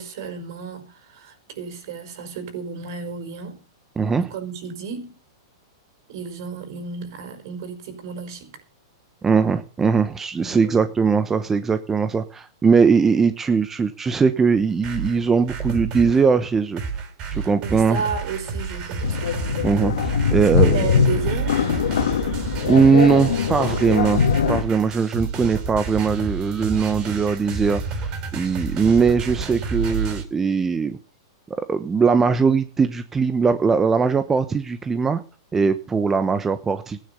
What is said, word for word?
seulement que ça, ça se trouve au Moyen-Orient. Mm-hmm. Comme tu dis, ils ont une, euh, une politique monarchique. Mhm, mhm. C'est exactement ça, c'est exactement ça. Mais et, et- et tu, tu, tu sais que i- ils ont beaucoup de désirs chez eux. Tu comprends? Ça aussi, je connais ça aussi. Mhm. Et, Tu euh, connais un désert? non, pas vraiment, pas vraiment. Je, je ne connais pas vraiment le, le nom de leur désert. Et- mais je sais que et, euh, la majorité du climat, la, la- la majeure partie du climat, et pour la majeure partie